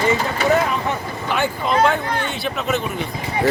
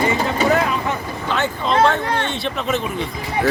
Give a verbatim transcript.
এইটা করে আমার তাই খাওয়া ভাই উনি এই হিসাবটা করে করে গেছে।